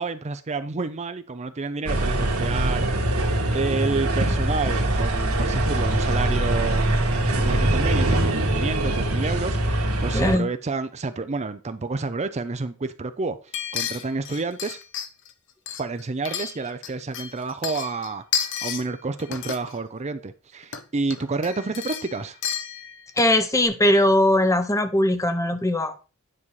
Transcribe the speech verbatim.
hay empresas que quedan muy mal y como no tienen dinero para financiar el personal con, por decirlo, un salario de convenio de quinientos, dos mil euros, pues se aprovechan, se apro bueno, tampoco se aprovechan, es un quid pro quo. Contratan estudiantes para enseñarles y a la vez que les saquen trabajo a, a un menor costo que un trabajador corriente. ¿Y tu carrera te ofrece prácticas? Eh, sí, pero en la zona pública, no en la privada.